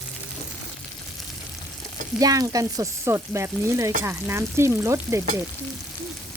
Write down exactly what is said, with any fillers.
ย่างกันสดๆแบบนี้เลยค่ะน้ำจิ้มรสเด็ดๆ